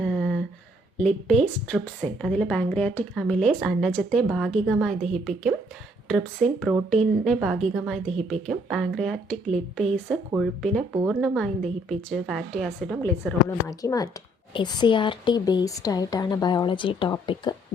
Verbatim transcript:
Lipase, trypsin. അതിൽ pancreatic amylase അന്നജത്തെ ഭാഗികമായി ദഹിപ്പിക്കും. Trypsin പ്രോട്ടീനെ ഭാഗികമായി ദഹിപ്പിക്കും. പാൻക്രിയാറ്റിക് ലിപ്പേസ് കൊഴുപ്പിനെ പൂർണ്ണമായും ദഹിപ്പിച്ച് ഫാറ്റി ആസിഡും ഗ്ലിസറോളുമാക്കി മാറ്റും. S C R T based ആയിട്ടാണ് ബയോളജി ടോപ്പിക്ക്.